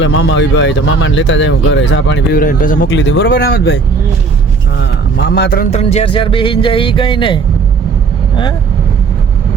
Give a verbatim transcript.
મામા આવી ભાઈ તો મામાને લેતા જાય હું ઘરે ચા પાણી પીવડાવીને પછી મોકલી દઉં બરોબર ને અહમદભાઈ? હા મામા ત્રણ ત્રણ ચાર ચાર બેસીને જાય એ કઈ નહીં. હા